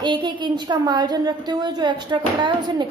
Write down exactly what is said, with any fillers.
एक एक इंच का मार्जिन रखते हुए जो एक्स्ट्रा कपड़ा है उसे